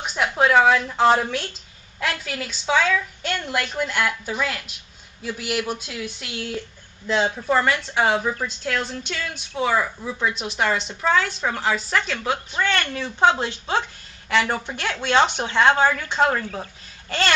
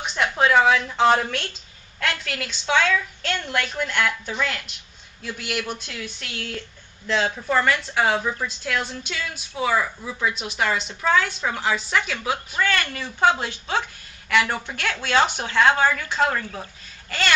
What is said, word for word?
that put on Autumn Meet and Phoenix Fire in Lakeland at the Ranch. You'll be able to see the performance of Rupert's Tales and Tunes for Rupert's Ostara Surprise from our second book, brand new published book. And don't forget, we also have our new coloring book. And